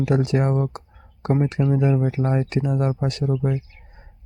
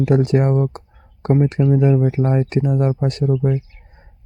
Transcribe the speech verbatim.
क्विंटलची आवक कमीत कमी दर भेटला आहे तीन हजार पाचशे रुपये